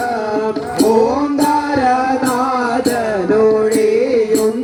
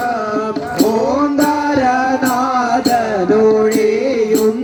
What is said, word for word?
ഓന്താരനാഥനൊഴിയും